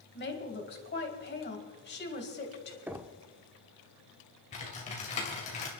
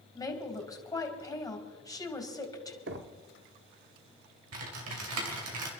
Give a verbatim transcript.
Mabel looks quite pale. She was sick too.